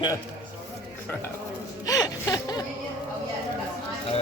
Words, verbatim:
Crap.